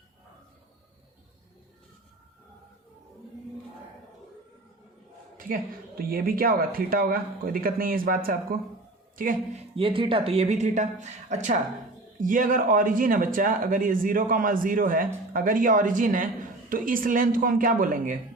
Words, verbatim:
ठीक है, तो ये भी क्या होगा, थीटा होगा, कोई दिक्कत नहीं है इस बात से आपको। ठीक है, ये थीटा तो ये भी थीटा। अच्छा, ये अगर ऑरिजिन है बच्चा, अगर ये जीरो कॉमा जीरो है, अगर ये ऑरिजिन है तो इस लेंथ को हम क्या बोलेंगे,